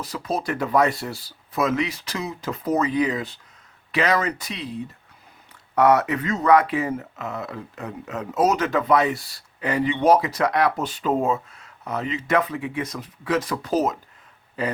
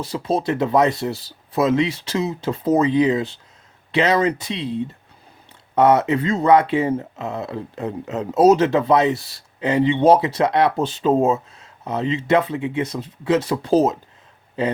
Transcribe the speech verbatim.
supported devices for at least two to four years, guaranteed. Uh, if you rocking uh, an, an older device and you walk into an Apple store, uh, you definitely could get some good support.